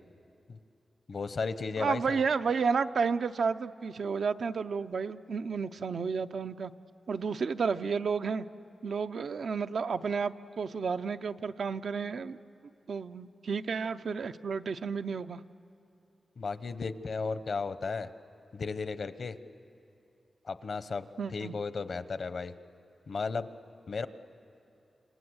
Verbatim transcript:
बहुत सारी चीजें हैं हाँ भाई वही है साहब। वही है ना, टाइम के साथ पीछे हो जाते हैं तो लोग भाई उन- वो नुकसान हो ही जाता है उनका। और दूसरी तरफ ये लोग हैं, लोग अ, मतलब अपने आप को सुधारने के ऊपर काम करें तो ठीक है यार, फिर एक्सप्लॉइटेशन भी नहीं होगा। बाकी देखते हैं और क्या होता है, धीरे धीरे करके अपना सब ठीक हम्म। हो तो बेहतर है भाई। मतलब मेरा